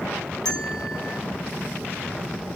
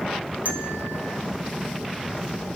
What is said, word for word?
(no speech)